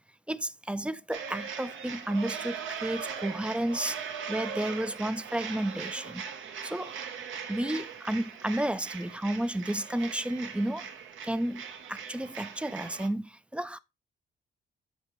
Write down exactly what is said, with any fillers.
It's as if the act of being understood creates coherence where there was once fragmentation. So we un- underestimate how much disconnection, you know, can actually fracture us, and you know